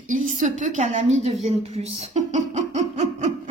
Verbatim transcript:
Il se peut qu'un ami devienne plus.